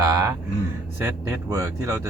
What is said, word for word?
าเซตเน็ตเวิร์กที่เราจะ